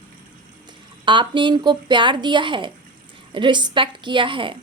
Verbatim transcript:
आपने इनको प्यार दिया है, रिस्पेक्ट किया है,